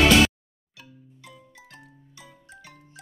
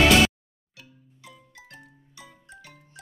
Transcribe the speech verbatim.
(no speech)